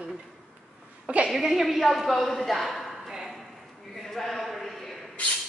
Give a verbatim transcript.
Okay, you're going to hear me yell, go to the dot. Okay? You're going to run over to here.